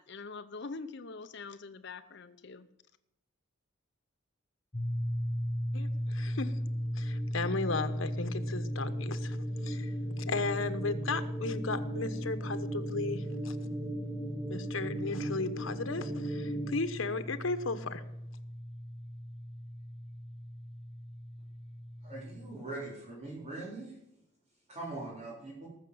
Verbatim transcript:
And I love the linky little sounds in the background too. Family love. I think it's his doggies. And with that, we've got Mister Positively, Mister Neutrally Positive. Please share what you're grateful for. Are you ready for me, really? Come on now, people.